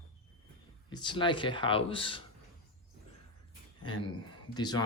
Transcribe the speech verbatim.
It's like a house, and this one